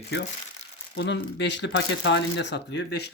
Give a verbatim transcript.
gerekiyor. Bunun beşli paket halinde satılıyor. Beşli